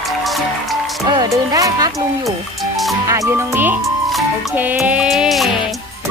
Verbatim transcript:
เออเดินได้ครับลุงอยู่อ่ะยืนตรงนี้โอเค